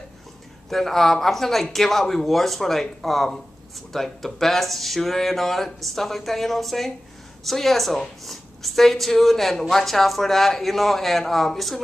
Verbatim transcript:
Then um, I'm gonna like give out rewards for like um for, like the best shooter and all that stuff like that. You know what I'm saying? So yeah, so stay tuned and watch out for that. You know, and um, it's gonna be